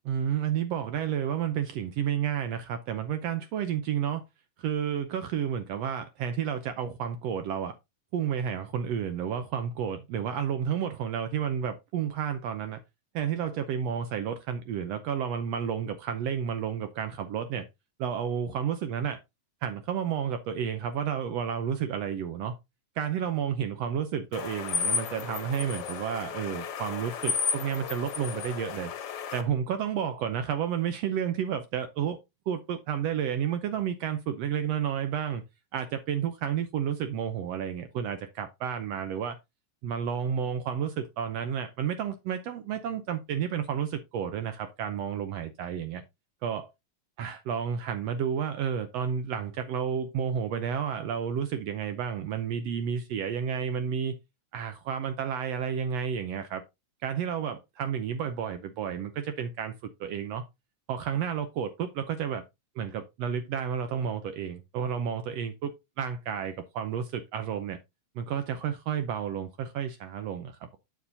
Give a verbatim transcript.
อืมอันนี้บอกได้เลยว่ามันเป็นสิ่งที่ไม่ง่ายนะครับแต่มันเป็นการช่วยจริงๆเนาะคือก็คือเหมือนกับว่าแทนที่เราจะเอาความโกรธเราอะพุ่งไปหาคนอื่นหรือว่าความโกรธหรือว่าอารมณ์ทั้งหมดของเราที่มันแบบพลุ่งพล่านตอนนั้นน่ะแทนที่เราจะไปมองใส่รถคันอื่นแล้วก็เรามันมันลงกับคันเร่งมันลงกับการขับรถเนี่ยเราเอาความรู้สึกนั้นน่ะหันเข้ามามองกับตัวเองครับว่าเราว่าเรารู้สึกอะไรอยู่เนาะการที่เรามองเห็นความรู้สึกตัวเองอย่างเงี้ยมันจะทำให้เหมือนกับว่าเอ่อความรู้สึกพวกเนี้ยมันจะลดลงไปได้เยอะเลย แต่ผมก็ต้องบอกก่อนนะครับว่ามันไม่ใช่เรื่องที่แบบจะโอ้พูดปุ๊บทำได้เลยอันนี้มันก็ต้องมีการฝึกเล็กๆน้อยๆบ้างอาจจะเป็นทุกครั้งที่คุณรู้สึกโมโหอะไรอย่างเงี้ยคุณอาจจะกลับบ้านมาหรือว่ามาลองมองความรู้สึกตอนนั้นน่ะมันไม่ต้องไม่ต้องไม่ต้องจำเป็นที่เป็นความรู้สึกโกรธด้วยนะครับการมองลมหายใจอย่างเงี้ยก็อะลองหันมาดูว่าเออตอนหลังจากเราโมโหไปแล้วอะเรารู้สึกยังไงบ้างมันมีดีมีเสียยังไงมันมีอ่าความอันตรายอะไรยังไงอย่างเงี้ยครับ การที่เราแบบทำอย่างนี้บ่อยๆบ่อยๆมันก็จะเป็นการฝึกตัวเองเนาะพอครั้งหน้าเราโกรธปุ๊บเราก็จะแบบเหมือนกับระลึกได้ว่าเราต้องมองตัวเองพอเรามองตัวเองปุ๊บร่างกายกับความรู้สึกอารมณ์เนี่ยมันก็จะค่อยๆเบาลงค่อยๆช้าลงอะครับผม